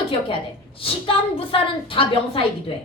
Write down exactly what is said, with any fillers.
기억해야 돼. 시간부사는 다 명사이기도 해.